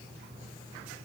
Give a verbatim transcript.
(no speech)